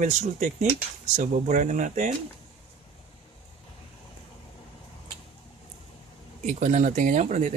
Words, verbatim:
Wedge rule technique. So, buburahin na natin. Ikuan na natin ganyan para dito.